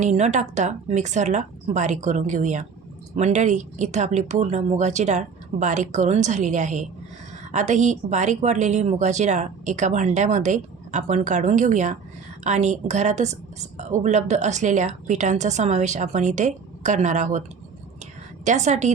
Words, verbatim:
आणि न टाकता मिक्सरला बारीक करून घेऊया। मंडळी, इथं आपली पूर्ण मुगाची डाळ बारीक करून झालेली आहे। आता ही बारीक वाढलेली मुगाची डाळ एका भांड्यामध्ये आपण काढून घेऊया आणि घरातच उपलब्ध असलेल्या पिठांचा समावेश आपण इथे करणार आहोत। त्यासाठी